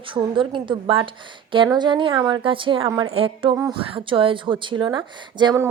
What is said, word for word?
সুন্দর, কিন্তু বাট কেন জানি আমার কাছে আমার একদম চয়েস হচ্ছিল না। যেমন